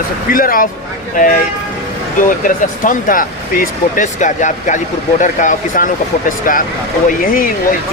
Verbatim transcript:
pillar of जो एक तरह से स्तंभ था इस प्रोटेस्ट का, जब गाजीपुर बॉर्डर का और किसानों का प्रोटेस्ट का, वो यही वो